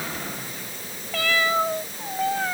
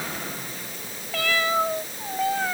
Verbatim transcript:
(no speech)